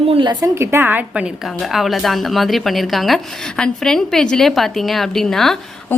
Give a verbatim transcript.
மூணு லெசன் கிட்ட ஆட் பண்ணியிருக்காங்க. அவ்வளோதான், அந்த மாதிரி பண்ணியிருக்காங்க. அண்ட் ஃப்ரண்ட் பேஜ்லேயே பார்த்தீங்க அப்படின்னா